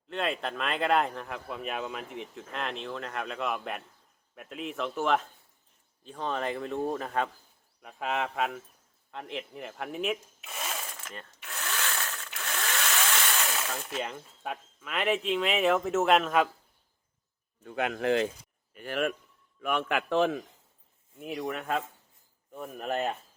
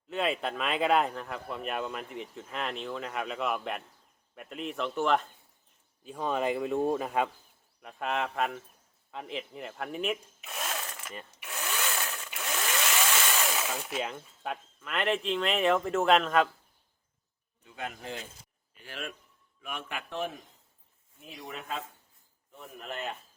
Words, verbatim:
เลื่อยตัดไม้ก็ได้นะครับความยาวประมาณ สิบเอ็ดจุดห้า นิ้วนะครับแล้วก็แบตแบตเตอรี่สองตัวยี่ห้ออะไรก็ไม่รู้นะครับราคาพันพันเอ็ดนี่แหละพันนิดๆเนี่ยฟังเสียงตัดไม้ได้จริงไหมเดี๋ยวไปดูกันครับดูกันเลยเดี๋ยวจะลองตัดต้นนี่ดูนะครับต้นอะไรอ่ะ